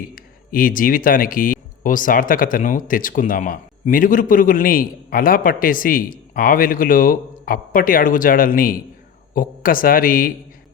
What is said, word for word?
ఈ జీవితానికి ఓ సార్థకతను తెచ్చుకుందామా? మినుగురు పురుగుల్ని అలా పట్టేసి ఆ వెలుగులో అప్పటి అడుగుజాడల్ని ఒక్కసారి